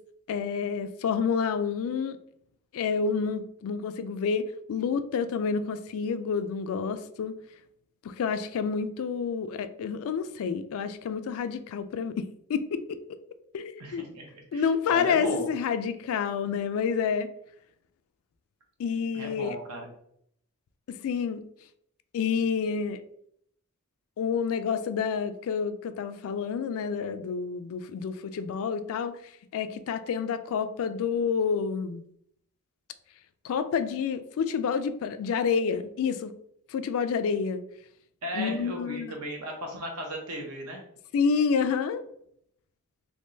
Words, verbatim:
É, Fórmula um, é, eu não, não consigo ver. Luta eu também não consigo, eu não gosto. Porque eu acho que é muito. É, eu não sei, eu acho que é muito radical pra mim. Não Mas é parece ser bom. radical, né? Mas é. É bom, E cara. sim, e o negócio da, que eu, que eu tava falando, né, da- do, do, do futebol e tal, é que tá tendo a Copa do Copa de Futebol de, pra- de Areia. Isso, futebol de areia. É, eu vi Hum, também. Vai passando na casa da T V, né? sim, aham.